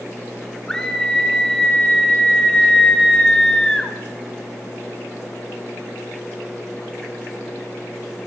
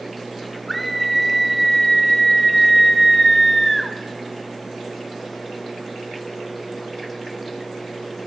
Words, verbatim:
(no speech)